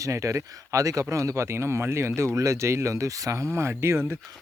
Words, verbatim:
ஆகிட்டார். அதுக்கப்புறம் வந்து பார்த்திங்கன்னா மல்லி வந்து உள்ள ஜெயிலில் வந்து செம்ம அடி வந்து